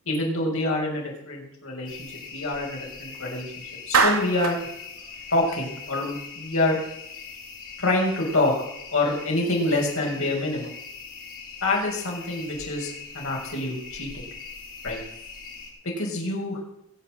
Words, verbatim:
even though they are in a different relationship, we are in a different relationship, still we are talking, or we are trying to talk, or anything less than bare minimum. That is something which is an absolute cheating, right? Because you